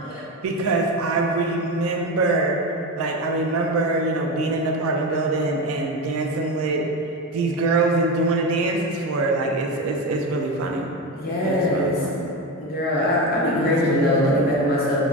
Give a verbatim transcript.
because I remember, like, I remember, you know, being in the apartment building and dancing with these girls and doing the dances for it. Like, it's, it's, it's really funny. Yes. It's really funny. Girl, I, I be crazy, though, looking back at myself.